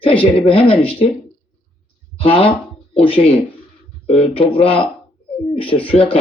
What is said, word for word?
Çay şeribi hemen içti. Ha o şeyi e, toprağa işte suya